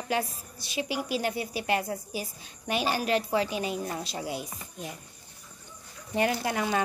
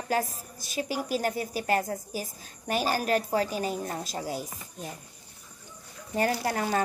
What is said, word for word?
plus shipping fee na fifty pesos is nine hundred forty-nine lang siya, guys. Yan. Meron ka ng